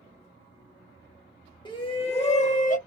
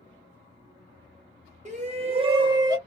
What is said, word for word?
(no speech)